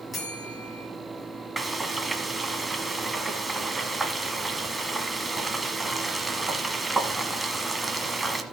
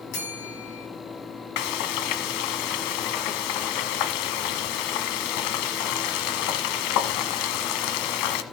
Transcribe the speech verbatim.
(no speech)